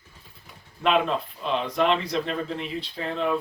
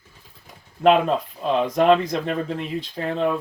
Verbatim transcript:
not enough. Uh, zombies I've never been a huge fan of.